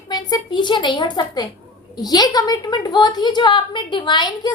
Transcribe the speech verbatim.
Commitment से पीछे नहीं हट सकते। ये कमिटमेंट वो थी जो आपने डिवाइन के